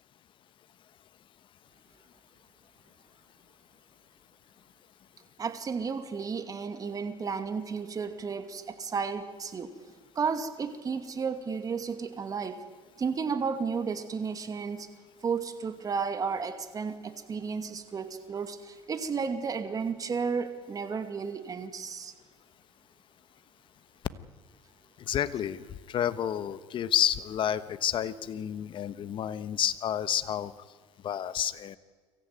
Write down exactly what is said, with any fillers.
Absolutely, and even planning future trips excites you because it keeps your curiosity alive. Thinking about new destinations, foods to try, or expen- experiences to explore, it's like the adventure never really ends. Exactly. Travel keeps life exciting and reminds us how vast and